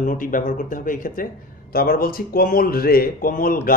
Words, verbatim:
নোটি ব্যবহার করতে হবে এই ক্ষেত্রে। তো আবার বলছি কোমল রে, কোমল